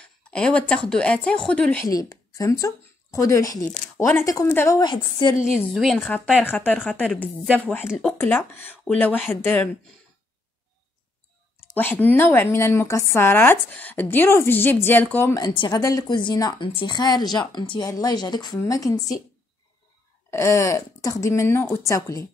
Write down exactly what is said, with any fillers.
ايوا تاخذوا اتاي خذوا الحليب، فهمتوا؟ خذوا الحليب. وغنعطيكم دابا واحد السر اللي زوين خطير خطير خطير بزاف، واحد الاكله ولا واحد واحد النوع من المكسرات ديروه في الجيب ديالكم. انت غدا للكوزينه، انت خارجه، انت الله يجعلك فما كنتي أه تاخدي منه وتاكلي.